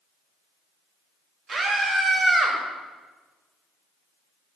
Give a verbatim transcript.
(no speech)